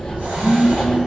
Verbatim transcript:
(no speech)